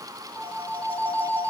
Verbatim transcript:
(no speech)